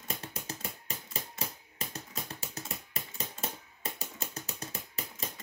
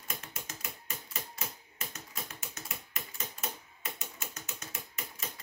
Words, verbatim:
(no speech)